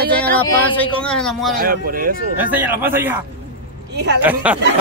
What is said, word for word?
Enseña la panza y con eso se enamoran. Por eso. Enseña la panza, hija. Híjale.